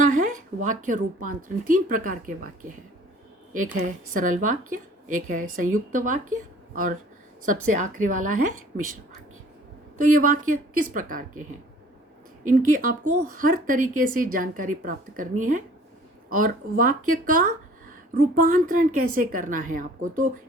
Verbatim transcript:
है वाक्य रूपांतरण। तीन प्रकार के वाक्य है, एक है सरल वाक्य, एक है संयुक्त वाक्य और सबसे आखिरी वाला है मिश्र वाक्य। तो ये वाक्य किस प्रकार के हैं, इनकी आपको हर तरीके से जानकारी प्राप्त करनी है और वाक्य का रूपांतरण कैसे करना है आपको। तो